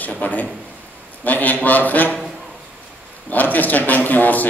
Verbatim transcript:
पढ़े। मैं एक बार फिर भारतीय स्टेट बैंक की ओर से